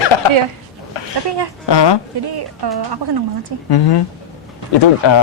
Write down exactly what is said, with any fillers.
Iya. Tapi ya. Uh-huh. Jadi uh, aku senang banget sih. Mm-hmm. Itu uh,